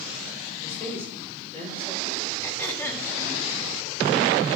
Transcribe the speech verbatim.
This thing is